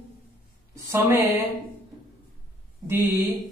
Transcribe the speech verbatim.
समय the